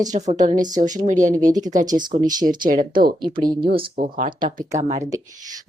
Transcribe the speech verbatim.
ఇచ్చిన ఫోటోలని సోషల్ మీడియాని వేదికగా చేసుకుని షేర్ చేయడంతో ఇప్పుడు ఈ న్యూస్ ఓ హాట్ టాపిక్ గా మారింది.